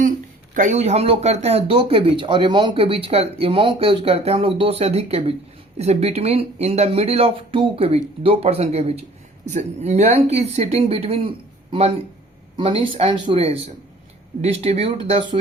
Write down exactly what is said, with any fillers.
का यूज हम लोग करते हैं दो के बीच, और एमोंग के बीच का एमोंग का यूज करते हैं हम लोग दो से अधिक के बीच। जैसे between, in the middle of to के बीच, दो पर्सन के बीच। जैसे Mayank is sitting between Manish and Suresh, distribute the